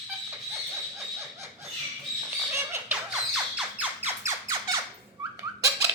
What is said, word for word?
(no speech)